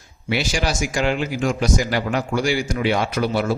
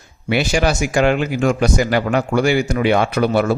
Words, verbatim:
மேஷராசிக்காரர்களுக்கு இன்னொரு ப்ளஸ் என்ன அப்படின்னா குலதெய்வத்தினுடைய ஆற்றலும் அருளும்